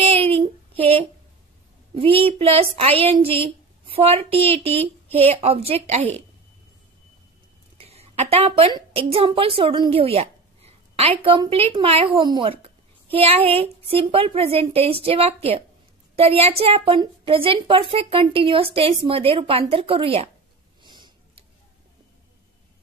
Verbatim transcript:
टेरिंग हे V plus I N G for TAT हे object आहे. आता आपण एक्झाम्पल सोडून घेऊया. आय कम्प्लीट माय होमवर्क हे आहे सिंपल प्रेझेंट टेन्सचे वाक्य. तर याचे आपण प्रेझेंट परफेक्ट कंटिन्युअस टेन्स मध्ये रूपांतर करूया.